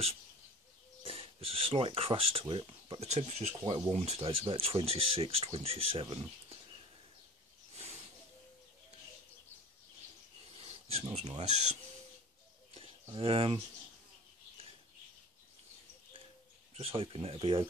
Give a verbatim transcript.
There's a slight crust to it, but the temperature is quite warm today. It's about twenty-six, twenty-seven. It smells nice. Um, just hoping that'll be okay.